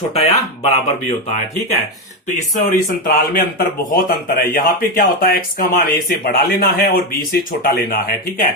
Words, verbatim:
छोटा या बराबर भी होता है, ठीक है। तो इस और इस अंतराल में अंतर बहुत अंतर है। यहाँ पे क्या होता है, एक्स का मान ए से बड़ा लेना है और बी से छोटा लेना है, ठीक है।